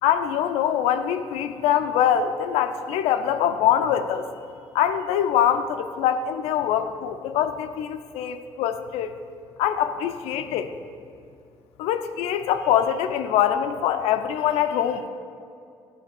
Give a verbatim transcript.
And you know, when we treat them well, they naturally develop a bond with us. And they want to reflect in their work too because they feel safe, trusted, and appreciated, which creates a positive environment for everyone at home.